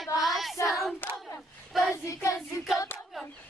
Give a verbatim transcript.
I bought some bubblegum, fuzzy, fuzzy, bubblegum.